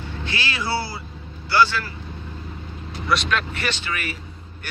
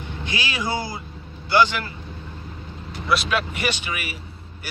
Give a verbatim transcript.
He who doesn't respect history